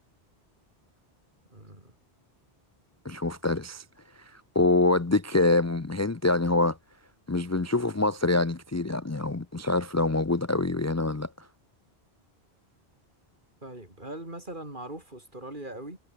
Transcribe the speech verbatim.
مش مفترس. وأديك هنت يعني، هو مش بنشوفه في مصر يعني كتير يعني، أو مش عارف لو موجود قوي هنا ولا لأ. طيب هل مثلا معروف في استراليا قوي؟